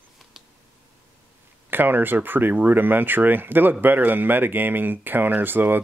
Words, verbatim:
Counters are pretty rudimentary. They look better than metagaming counters though,